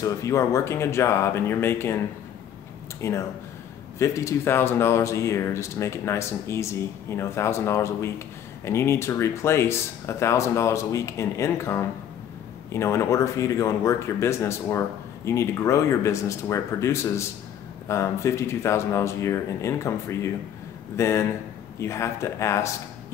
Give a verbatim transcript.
So if you are working a job and you're making, you know, fifty-two thousand dollars a year, just to make it nice and easy, you know, one thousand dollars a week, and you need to replace one thousand dollars a week in income, you know, in order for you to go and work your business, or you need to grow your business to where it produces um, fifty-two thousand dollars a year in income for you, then you have to ask